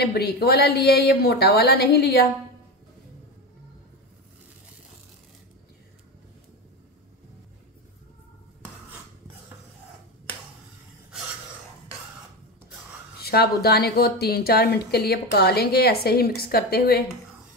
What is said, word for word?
Brick वाला लिया, ये मोटा वाला नहीं लिया। साबूदाने को तीन चार मिनट के लिए पका लेंगे ऐसे ही मिक्स करते हुए।